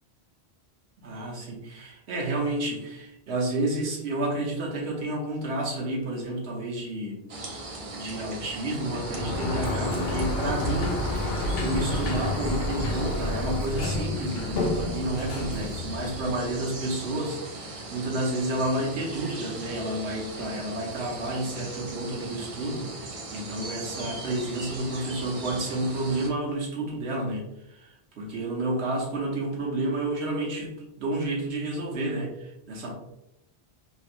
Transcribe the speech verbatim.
Ah, sim. É, realmente, às vezes eu acredito até que eu tenho algum traço ali, por exemplo, talvez de, de autismo, até de T D A H, porque para mim, eu estudar por conta própria é uma coisa simples, né? Para mim não é complexo, mas para a maioria das pessoas, muitas das vezes ela vai ter dúvidas, né? Ela vai, tra- ela vai travar em certo ponto ali do estudo, então essa presença do professor pode ser um problema no estudo dela, né? Porque no meu caso, quando eu tenho um problema, eu geralmente dou um jeito de resolver, né? Nessa